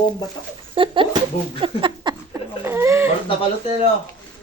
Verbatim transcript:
Bomba to. Balot na balot eh, no?